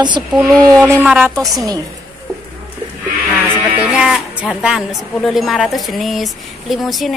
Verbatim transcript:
sepuluh lima ratus nih. Nah, sepertinya jantan sepuluh lima ratus jenis limusin.